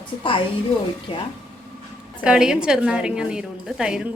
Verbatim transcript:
കുറച്ച് തൈര് ഒഴിക്കാം. തക്കാളിയും ചെറുനാരങ്ങ നീരുണ്ട്, തൈരും